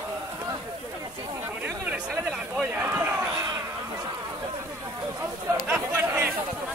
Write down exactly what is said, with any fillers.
Poniéndole sale de la polla, ¿eh?